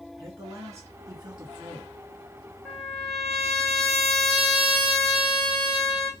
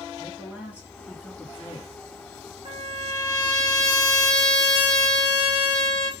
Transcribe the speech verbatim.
At the last, he felt a thrill.